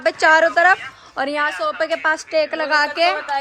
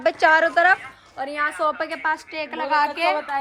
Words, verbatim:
चारों तरफ और यहाँ सोफे के पास टेक लगा के